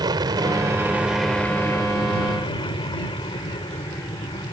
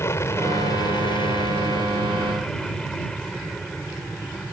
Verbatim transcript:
(no speech)